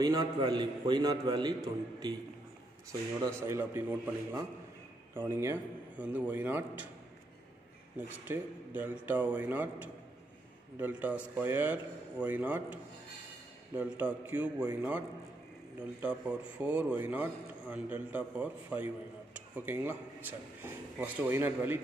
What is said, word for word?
y naught value y naught value twenty. So இதோட சைடில் அப்படி நோட் பண்ணிக்கலாம். கவனிங்க, இது வந்து y naught, next delta y naught, delta square y naught, delta cube y naught, delta power four y naught and delta power five y naught. ஓகேங்களா? சரி, first y naught value